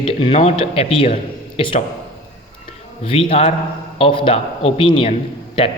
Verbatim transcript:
did not appear. Stop. We are of the opinion that